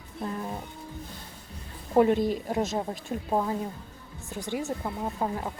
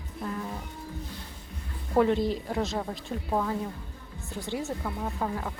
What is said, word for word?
в кольорі рожевих тюльпанів з розрізиками, напевне,